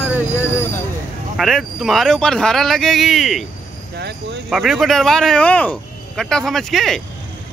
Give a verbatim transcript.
अरे तुम्हारे ऊपर धारा लगेगी, पब्लिक को डरवा रहे हो कट्टा समझ के।